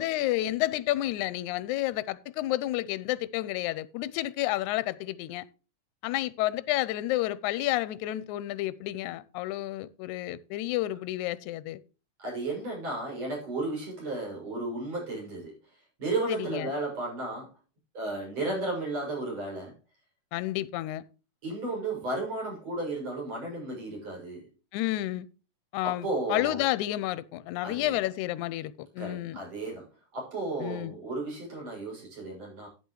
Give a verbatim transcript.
எந்த திட்டமும் இல்ல. நீங்க வந்து அத கத்துக்கும்போது உங்களுக்கு எந்த திட்டமும் கிடையாது. புடிச்சிருக்கு அதனால கத்துக்கிட்டீங்க. ஆனா இப்ப வந்துட்டு அதுலருந்து ஒரு பள்ளி ஆரம்பிக்கிறோம்னு தோணுனது எப்படிங்க? அவ்வளோ ஒரு பெரிய ஒரு முடிவாச்சே அது. அது என்னன்னா, எனக்கு ஒரு விஷயத்துல ஒரு உண்ம தெரிஞ்சது. நிறுவனத்துல சரிங்க. வேல பான்னா, அ நிரந்தரம் இல்லாத ஒரு வேல. கண்டிப்பாங்க. இன்னொன்னு வருமானம் கூட இருந்தாலும் மன நிம்மதி இருக்காது. ம். ஆ அப்போ பளு தான் அதிகமா இருக்கும். நெறைய வேலை அதேதான். செய்ற மாரி இருக்கும். கரெக்ட். ம். அதேதான். அப்போ ம். ஒரு விஷயத்துல நான் யோசிச்சது என்னன்னா